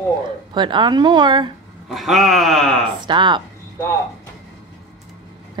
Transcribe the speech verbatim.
More. Put on more. Aha! Stop. Stop.